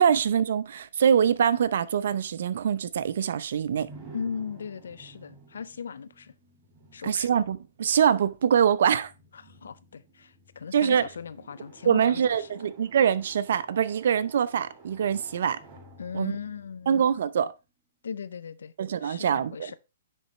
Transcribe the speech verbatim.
饭十分钟，所以我一般会把做饭的时间控制在一个小时以内。嗯，对对对，是的，还要洗碗的不是？收啊，洗拾。碗不洗碗不不归我管，好，对，可能就是三个小时有点夸张，起码要一我们是小时。就是一个人吃饭，啊不是一个人做饭，一个人洗碗，我们分嗯，工合作，对对对对对，就只能这是这么样子。回事儿。